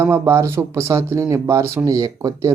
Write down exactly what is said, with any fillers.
બારસો પચાસ ને બાरસો ને इकहत्तर